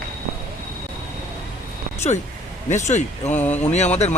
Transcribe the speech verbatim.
নিশ্চয়ই নিশ্চয়ই উনি আমাদের